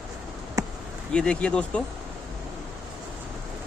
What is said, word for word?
ये देखिए दोस्तों,